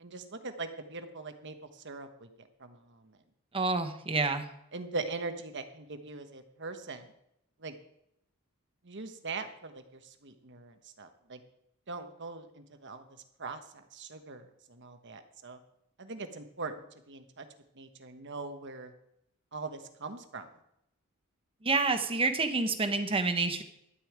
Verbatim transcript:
And just look at, like, the beautiful, like, maple syrup we get from 'em and Oh, yeah. and the energy that can give you as a person. Like, use that for, like, your sweetener and stuff. Like, don't go into the all this processed sugars and all that. So, I think it's important to be in touch with nature and know where all this comes from. Yeah, so you're taking spending time in nature